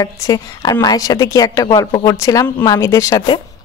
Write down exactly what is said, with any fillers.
লাগছে আর মায়ের সাথে কি একটা গল্প করছিলাম মামিদের সাথে।